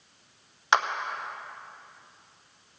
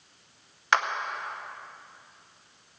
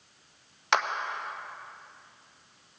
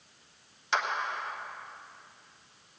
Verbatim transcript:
(no speech)